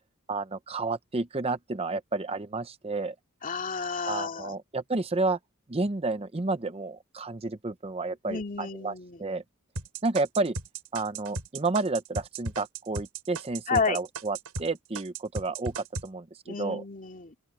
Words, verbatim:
あの、変わっていくなっていうのはやっぱりありまして、あああ、の、やっぱりそれは現代の今でも感じる部分はやっぱうりありましーん。て、なんかやっぱり、あの、今までだったら普通に学校行って先生はい。から教わってっていうことが多かったと思うんですうけど、ーん。